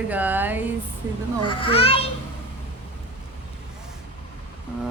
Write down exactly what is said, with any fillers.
Guys ഇത് നോക്ക്.